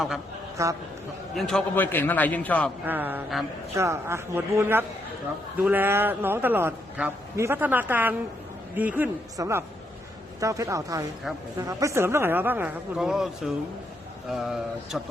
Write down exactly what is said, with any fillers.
ครับครับยิ่งชกก็มวยเก่งเท่าไหร่ยิ่งชอบอ่าครับก็อ่ะหมวดบูนครับครับดูแลน้องตลอดครับมีพัฒนาการดีขึ้นสำหรับเจ้าเพชรอ่าวไทยครับนะครับไปเสริมตรงไหนมาบ้างครับก็เสริมเอ่อช็อต